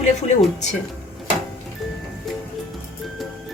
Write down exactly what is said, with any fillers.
ফুলে ফুলে উঠছে।